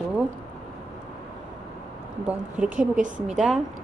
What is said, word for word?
한번 그렇게 해보겠습니다.